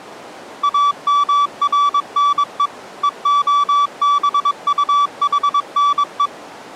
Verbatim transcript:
(no speech)